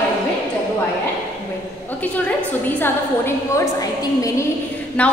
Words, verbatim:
I win, W I and win. Okay children, so these are the phoneme words. I think many now